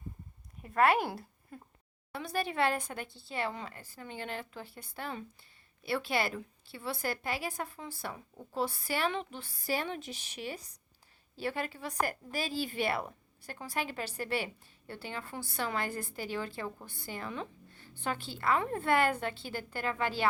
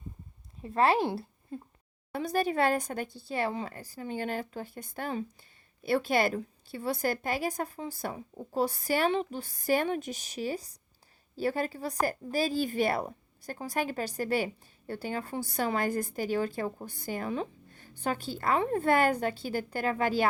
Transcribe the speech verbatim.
E vai indo. Vamos derivar essa daqui, que é uma, se não me engano, é a tua questão. Eu quero que você pegue essa função, o cosseno do seno de x, e eu quero que você derive ela. Você consegue perceber? Eu tenho a função mais exterior, que é o cosseno, só que ao invés daqui de ter a variável